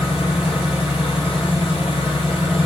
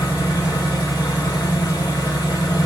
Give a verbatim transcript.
(no speech)